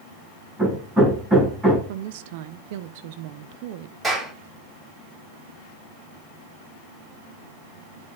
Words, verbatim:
From this time, Felix was more employed.